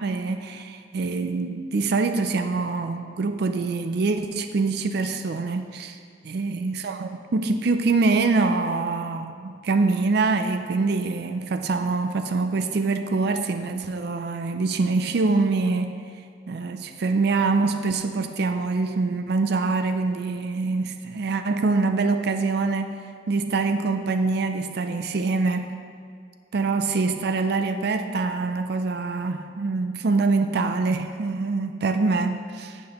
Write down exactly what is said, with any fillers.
E, e di solito siamo un gruppo di dieci quindici persone, e, insomma, chi più chi meno cammina e quindi facciamo, facciamo questi percorsi in mezzo, eh, vicino ai fiumi, eh, ci fermiamo, spesso portiamo il mangiare, quindi è anche una bella occasione di stare in compagnia, di stare insieme. Però sì, stare all'aria aperta è una cosa mm, fondamentale, eh, per me.